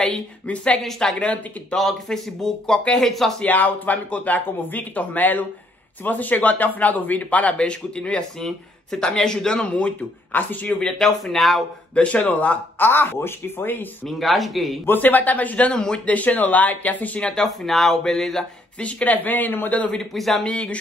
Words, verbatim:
aí, me segue no Instagram, TikTok, Facebook, qualquer rede social, tu vai me encontrar como Victor Melo. Se você chegou até o final do vídeo, parabéns, continue assim. Você tá me ajudando muito, assistindo o vídeo até o final, deixando lá. Ah, oxe, que foi isso? Me engasguei. Você vai estar tá me ajudando muito, deixando o like, assistindo até o final, beleza? Se inscrevendo, mandando vídeo pros amigos.